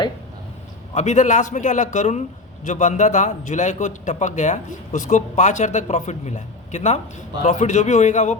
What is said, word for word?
Right. अभी इधर last में क्या लगा, करुण जो बंदा था जुलाई को टपक गया, उसको पाँच हज़ार तक प्रॉफिट मिला है। कितना प्रॉफिट जो भी होएगा वो